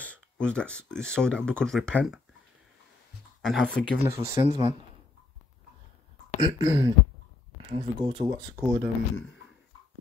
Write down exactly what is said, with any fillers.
was that so that we could repent and have forgiveness of sins, man. If we go to what's it called, um,